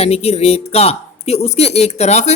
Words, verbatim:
यानी कि रेत का कि उसके एक तरफ